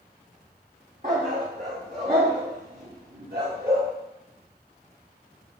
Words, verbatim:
(no speech)